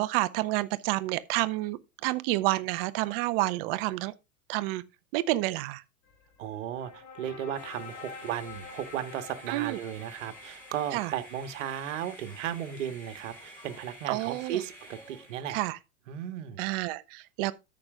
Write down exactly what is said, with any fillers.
อ๋อค่ะทำงานประจำเนี่ยทำทำกี่วันนะคะทำห้าวันหรือว่าทำทั้งทำไม่เป็นเวลาอ๋อเรียกได้ว่าทำหกวันหกวันต่อสัปอืดาห์เลมยนะครับก็ค่ะแปดโมงเช้าถึงห้าโมงเย็นเลยครับเป็นพนักงาอ๋อนออฟฟิศปกติเนี่ยแหละค่ะอืม อาแล้ว